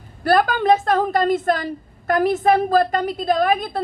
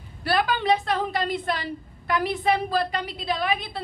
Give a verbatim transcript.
delapan belas tahun Kamisan, Kamisan buat kami tidak lagi